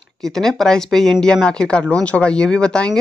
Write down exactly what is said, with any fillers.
कितने प्राइस पे ये इंडिया में आखिरकार लॉन्च होगा ये भी बताएंगे।